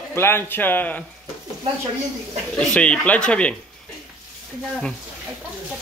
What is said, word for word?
Plancha. Plancha bien. Sí, plancha bien.